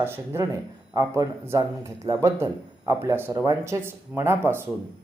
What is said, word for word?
असे निर्णय आपण जाणून घेतल्याबद्दल आपल्या सर्वांचेच मनापासून